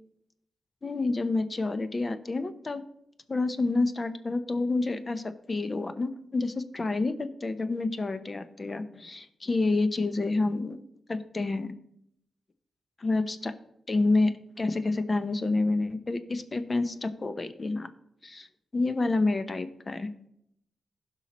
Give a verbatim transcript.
नहीं, नहीं, जब मैच्योरिटी आती है ना तब थोड़ा सुनना स्टार्ट करा तो मुझे ऐसा फ़ील हुआ ना, जैसे ट्राई नहीं करते जब मैच्योरिटी आती है कि ये, ये चीज़ें हम करते हैं। मतलब स्टार्टिंग में कैसे-कैसे गाने सुने मैंने, फिर इस पे मैं स्टक हो गई कि हाँ, ये वाला मेरे टाइप का है।